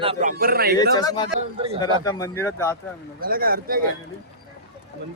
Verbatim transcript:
Proper नाही तर आता मंदिरात जायचं आहे.